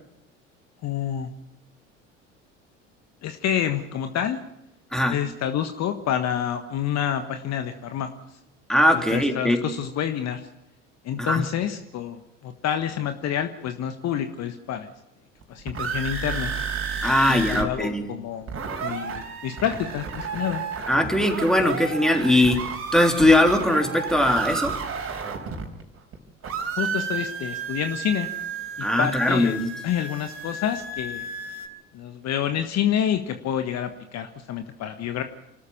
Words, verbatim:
Mm, es que, como tal, les Ajá. traduzco para una página de fármacos. Ah, ok, Les ok. traduzco sus webinars. Ajá. Entonces, como, como tal, ese material, pues no es público, es para este, capacitación interna. Ah, Y ya, lo ok. hago como mi- mis prácticas, más que nada. Ah, qué bien, qué bueno, qué genial. ¿Y tú has estudiado algo con respecto a eso? Justo estoy este, estudiando cine y Ah, pa- claro, me eh, dijiste. hay algunas cosas que los veo en el cine y que puedo llegar a aplicar justamente para biogra-